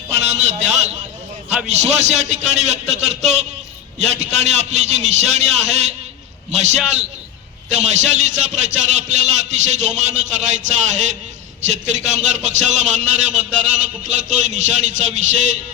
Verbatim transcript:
पणानं द्याल हा विश्वास या ठिकाणी व्यक्त करतो। या ठिकाणी आपली जी निशाणी आहे मशाल, त्या मशालीचा प्रचार आपल्याला अतिशय जोमानं करायचा आहे। शेतकरी कामगार पक्षाला मानणाऱ्या मतदारांना कुठला तो निशाणीचा विषय